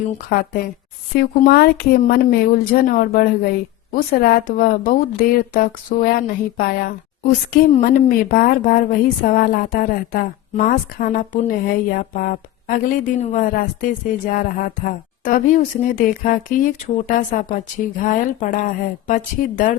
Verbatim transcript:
यूं खाते। शिवकुमार के मन में उलझन और बढ़ गई। उस रात वह बहुत देर तक सोया नहीं पाया। उसके मन में बार बार वही सवाल आता रहता, मांस खाना पुण्य है या पाप। अगले दिन वह रास्ते से जा रहा था, तभी उसने देखा कि एक छोटा सा पक्षी घायल पड़ा है। पक्षी दर्द